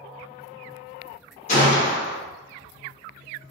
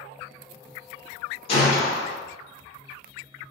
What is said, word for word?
(no speech)